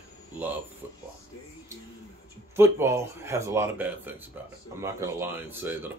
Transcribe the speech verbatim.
love football. Football has a lot of bad things about it. I'm not going to lie and say that a